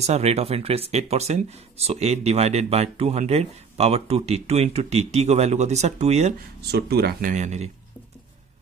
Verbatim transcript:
Our rate of interest eight percent, so eight divided by two hundred power two t, two into t, t को value को दिशा two year, so two रखने में यानी